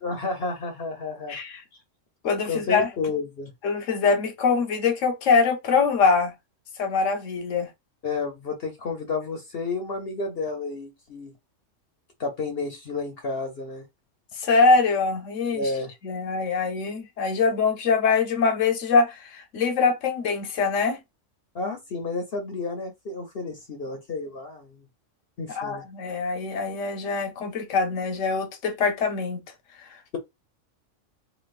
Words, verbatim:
Quando Com fizer certeza. quando fizer, me convida que eu quero provar essa maravilha. É, vou ter que convidar você e uma amiga dela aí que que tá pendente de ir lá em casa, né. Sério? É. Ixi, aí aí aí já é bom que já vai de uma vez e já livra a pendência, né. Ah, sim, mas essa Adriana é fe oferecida, ela quer ir lá, enfim, Ah, né. é, aí aí é já é complicado, né, já é outro departamento.